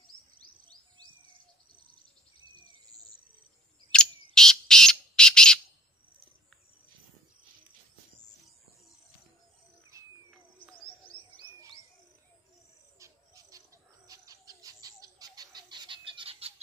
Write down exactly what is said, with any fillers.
(no speech)